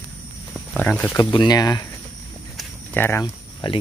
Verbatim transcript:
Orang ke kebunnya jarang.